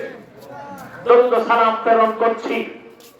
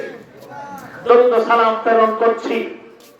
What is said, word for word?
দরুদ ও সালাম প্রেরণ করছি